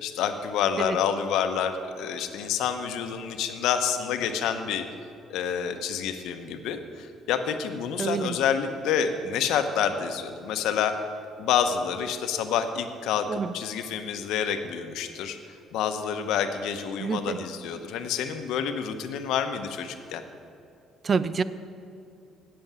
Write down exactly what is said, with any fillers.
İşte ak yuvarlar, Evet. al yuvarlar, eee, işte insan vücudunun içinde aslında geçen bir, eee, çizgi film gibi. Ya, peki bunu sen Öyle. özellikle ne şartlarda izliyordun? Mesela bazıları, işte, sabah ilk Hı hı. kalkıp çizgi film izleyerek büyümüştür. Bazıları belki gece uyumadan izliyordur. Hani, senin böyle bir rutinin var mıydı çocukken? Tabii, can